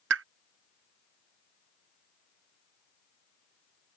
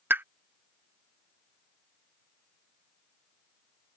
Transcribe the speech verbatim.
(no speech)